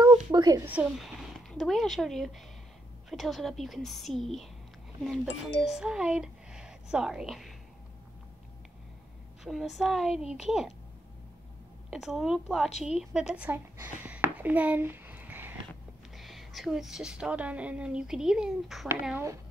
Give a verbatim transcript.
Okay, so the way I showed you, if I tilt it up, you can see. And then, but from the side, sorry. From the side, you can't. It's a little blotchy, but that's fine. And then, so it's just all done. And then you could even print out